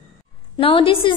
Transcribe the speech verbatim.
Now this is